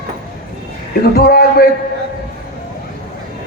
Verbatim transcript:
ಇದು ದೂರ ಆಗ್ಬೇಕು.